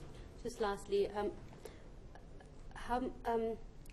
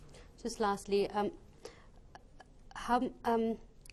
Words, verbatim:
Just lastly, um, how, um,